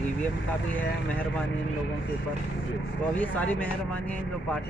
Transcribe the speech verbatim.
EVM का भी है मेहरबानी इन लोगों के ऊपर। तो अभी सारी मेहरबानी इन लोग पार्टी